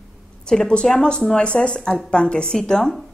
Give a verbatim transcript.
Si le pusiéramos nueces al panquecito,